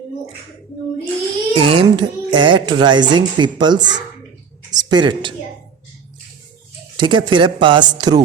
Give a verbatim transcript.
aimed at rising people's spirit. ठीक है, फिर है pass through.